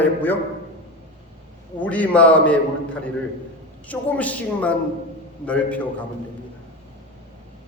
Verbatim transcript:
했고요. 우리 마음의 울타리를 조금씩만 넓혀가면 됩니다.